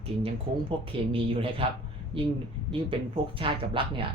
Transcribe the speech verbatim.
กิ่งยังคงพวกเคมีอยู่เลยครับยิ่งยิ่งเป็นพวกชาติกับรักเนี่ย